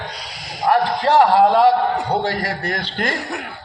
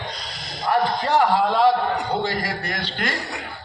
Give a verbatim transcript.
आज क्या हालात हो गई है देश की।